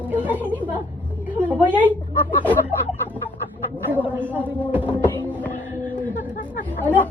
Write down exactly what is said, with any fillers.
Kamay, di ba? Kamay ay! Ano?